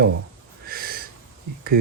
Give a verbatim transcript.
그